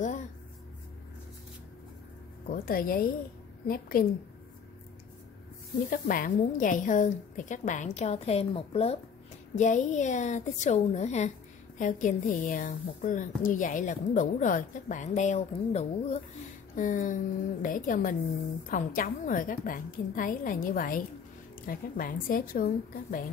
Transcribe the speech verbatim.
của tờ giấy napkin. Nếu các bạn muốn dày hơn thì các bạn cho thêm một lớp giấy tissue nữa ha. Theo Trinh thì một như vậy là cũng đủ rồi, các bạn đeo cũng đủ để cho mình phòng chống rồi. Các bạn Trinh thấy là như vậy, rồi các bạn xếp xuống, các bạn